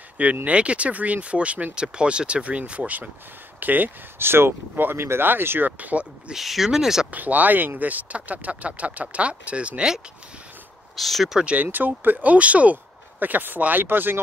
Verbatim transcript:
Your negative reinforcement to positive reinforcement. Okay, so what I mean by that is you're the human is applying this tap, tap, tap, tap, tap, tap, tap to his neck. Super gentle, but also like a fly buzzing